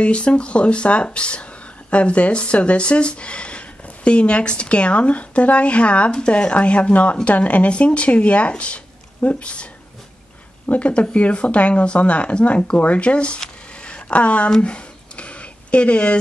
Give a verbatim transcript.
Show you some close-ups of this. So this is the next gown that I have that I have not done anything to yet. Whoops. Look at the beautiful dangles on that. Isn't that gorgeous? Um, it is